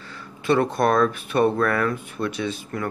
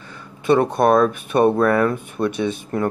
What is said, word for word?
total carbs twelve grams, which is, you know,